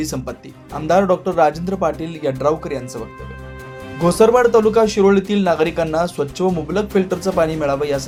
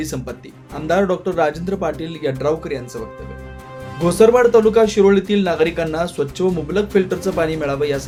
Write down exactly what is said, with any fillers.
संपत्ती. आमदार डॉक्टर राजेंद्र पाटील यड्रावकर यांचं वक्तव्य. घोसरवाड तालुका शिरोळ येथील नागरिकांना स्वच्छ व मुबलक फिल्टरचं पाणी मिळावं यासाठी